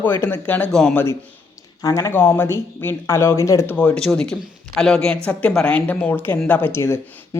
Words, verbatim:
പോയിട്ട് നിൽക്കുകയാണ് ഗോമതി. അങ്ങനെ ഗോമതി വീ അലോകിൻ്റെ അടുത്ത് പോയിട്ട് ചോദിക്കും, അലോകെ സത്യം പറയാം, എൻ്റെ മോൾക്ക് എന്താ പറ്റിയത്?